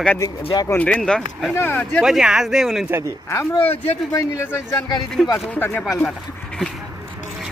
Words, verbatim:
ब्याएको हुन् रे नि त पछि हाँस्दै हुनुहुन्छ ती हाम्रो जेठु बहिनीले चाहिँ जानकारी दिनुभएको छ उता नेपालबाट